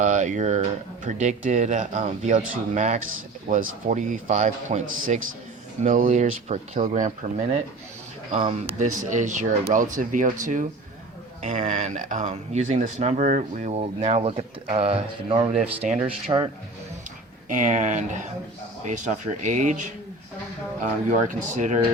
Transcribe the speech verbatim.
Uh, your predicted um, V O two max was forty-five point six milliliters per kilogram per minute. Um, this is your relative V O two, and um, using this number, we will now look at the, uh, the normative standards chart. And based off your age, um, you are considered